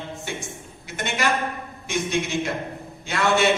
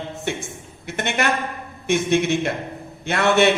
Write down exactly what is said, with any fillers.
Six कितने का, तीस डिग्री का। यहाँ हो जाएगा